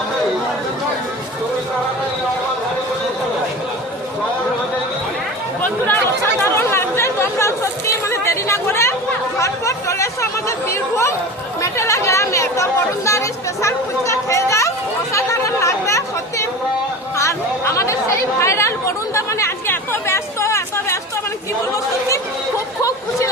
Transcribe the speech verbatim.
বন্ধুরা অসাধারণ লাগছে। তোমরা সত্যি মানে দেরি না করে ঝটপট চলে এসো আমাদের বীরভূম মেটেলা গ্রামে। তো বরুণদার স্পেশাল ফুচকা খেয়ে যাও, অসাধারণ লাগবে সত্যি। আর আমাদের সেই ভাইরাল বরুণদা মানে আজকে এত ব্যস্ত এত ব্যস্ত মানে কি বলবো, সত্যি খুব খুব খুশি।